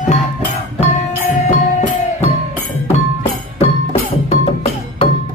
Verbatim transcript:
(no speech)